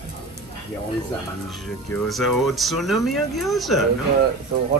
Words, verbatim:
餃子。餃子を宇都宮餃子の。そう